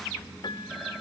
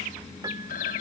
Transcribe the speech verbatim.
(no speech)